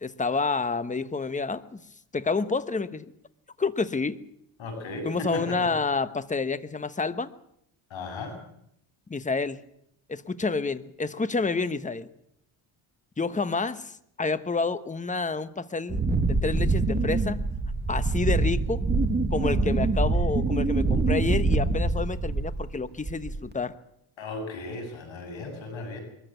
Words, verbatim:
estaba, me dijo mi amiga, ah, pues, ¿te cabe un postre? Y me dije, yo creo que sí. Ok. Fuimos a una pastelería que se llama Salva. Ajá. Misael, escúchame bien, escúchame bien, Misael. Yo jamás había probado una, un pastel de tres leches de fresa así de rico como el que me acabo, como el que me compré ayer y apenas hoy me terminé porque lo quise disfrutar. Ok, suena bien, suena bien.